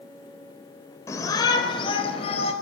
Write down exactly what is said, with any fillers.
(no speech)